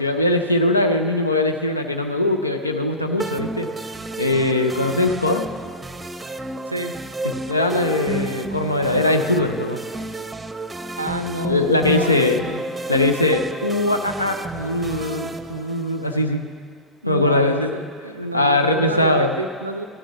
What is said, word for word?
Yo voy a elegir una, voy a elegir una que no me gusta, que, que me gusta mucho, ¿viste? Eh, ¿Conocéis Ford? Sí. Era diciendo la que dice, la que dice, así, no me acuerdo. Ah, repensada.